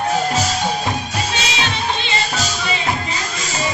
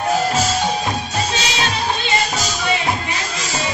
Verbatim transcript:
(no speech)